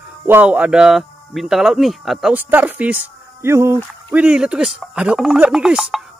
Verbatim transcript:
Wow, ada bintang laut nih atau starfish. Yuhu, widih, lihat tuh guys, ada ular nih guys.